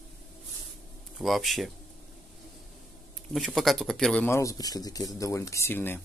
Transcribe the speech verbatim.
Вообще. Ну что, пока только первые морозы пришли, такие довольно-таки сильные.